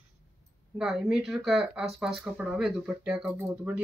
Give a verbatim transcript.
ढाई मीटर का आसपास कपड़ा है दुपट्टे का, बहुत बढ़िया।